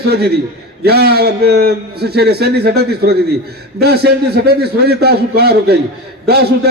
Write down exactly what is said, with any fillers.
दी या सेनी सटतीस दी दा सेनी सटतीस तासु कार हो गई दा